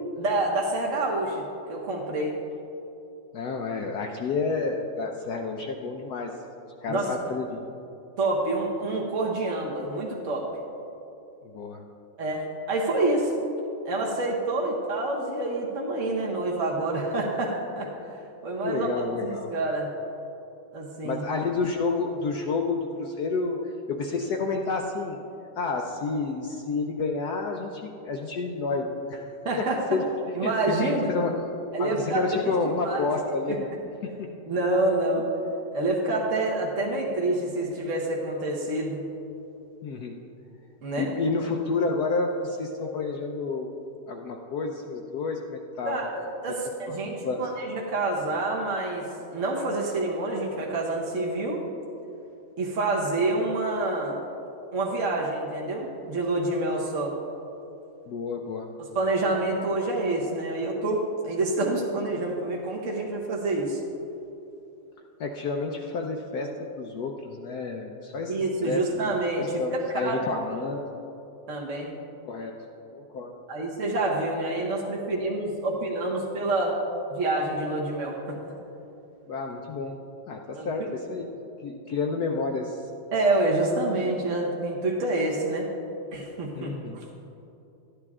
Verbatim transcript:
Da, da Serra Gaúcha, que eu comprei. Não, é, aqui é, a Serra Gaúcha é bom demais. Os caras sabem Nossa, fazer vinho. top, um, um cor de âmbar, muito top. Boa. É, aí foi isso. Ela aceitou e tal, e aí tamo aí, né, noiva agora. Foi mais ou Legal, menos isso, legal. cara. Mas Assim. ali do jogo, do jogo do Cruzeiro, eu pensei que você ia comentar assim, ah, se, se ele ganhar, a gente, a gente nós. Se ele- Você tinha que fazer Imagina, uma. ela Mas ia você ficar quer tipo triste uma demais. aposta ali, né? Não, não. Ela ia ficar até, até meio triste se isso tivesse acontecido, Uhum. E, e né? no futuro agora vocês estão planejando alguma coisa, os dois? Como é que tá? Tá, Quais são os assim, a próximos gente planos? planeja casar, mas não fazer cerimônia, a gente vai casar no civil e fazer uma, uma viagem, entendeu? De lua de mel só. Boa, boa. Os planejamentos hoje é esse, né? Aí eu tô, ainda estamos planejando para ver como que a gente vai fazer isso. É que geralmente fazer festa para os outros, né? Só Isso, estresse, né? O justamente, pessoal fica sai caro reclamando. também. Correto. Concordo. Aí você já viu, né? Aí nós preferimos, opinamos pela viagem de lua de mel. Ah, muito bom. Ah, tá certo, é isso aí. Cri- Criando memórias. É, ué, justamente, né? O intuito é esse, né? Uhum.